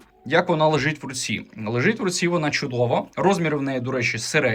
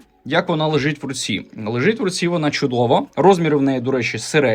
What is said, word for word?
Як вона лежить в руці? Лежить в руці вона чудово. Розміри в неї, до речі, середні.